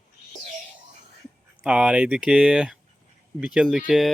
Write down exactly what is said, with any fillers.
আর এইদিকে বিকেল দিকে